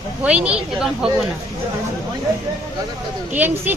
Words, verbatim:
হয়নি এবং হব না। টিএমসি